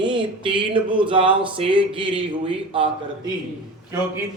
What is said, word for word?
तीन भुजाओं से गिरी हुई आकृति, क्योंकि